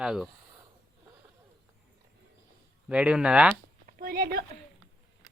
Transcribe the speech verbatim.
ఆగు వేడి ఉన్నదా?